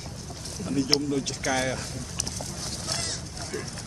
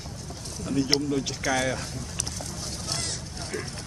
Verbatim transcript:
อันนี้ยมโดยจะแก่